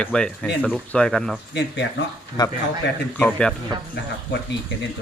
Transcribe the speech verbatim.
ไว้ให้สรุปซอยกันเนาะเน้นแปดเนาะครับเขาแปดเต็มๆเขาแปดครับนะครับกดดีจะเน้น